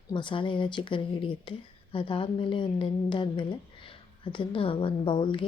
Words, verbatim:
ಮಸಾಲೆ ಎಲ್ಲ ಚಿಕನ್ಗೆ ಹಿಡಿಯುತ್ತೆ. ಅದಾದಮೇಲೆ ನೆಂದಾದಮೇಲೆ ಅದನ್ನು ಒಂದು ಬೌಲ್ಗೆ